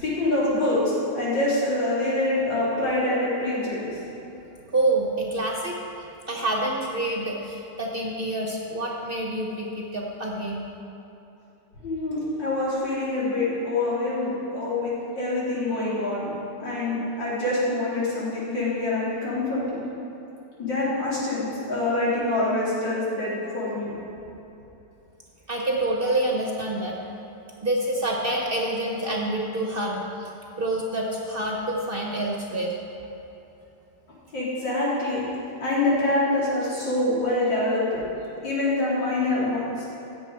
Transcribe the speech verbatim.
Speaking of books, I just uh, reread uh, Pride and Prejudice. Oh, a classic? I haven't read that in years. What made you pick it up again? Hmm, I was feeling a bit overwhelmed uh, with everything going on, and I just wanted something familiar and comforting. Jan Austen's uh, writing always does that for me. I can totally understand that. There's a certain elegance and wit to her prose that's hard to find elsewhere. Exactly, and the characters are so well developed, even the minor ones.